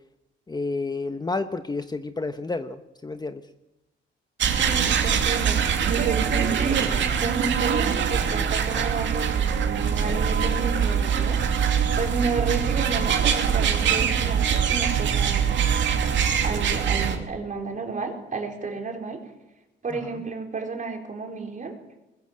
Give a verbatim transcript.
eh, el mal porque yo estoy aquí para defenderlo, ¿sí me entiendes? Sí, te entiendo. Y por ejemplo, realmente hablando respecto a cómo vamos a meter los niños, ¿no? Pues me refiero a la al, al, al manga normal, a la historia normal. Por Ajá. ejemplo, un personaje como Million,